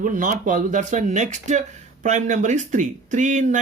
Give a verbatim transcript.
not possible. That's why next prime number is three. three in nine